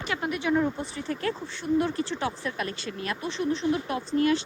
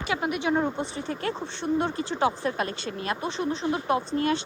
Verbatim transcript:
আপনাদের জন্য রূপশ্রী থেকে খুব সুন্দর কিছু টপসের কালেকশন নিয়ে এত সুন্দর সুন্দর টপস নিয়ে আসছে।